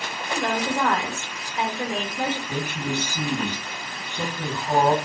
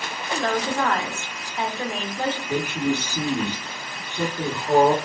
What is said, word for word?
Hello, Divine. And the name was What you will see, something hot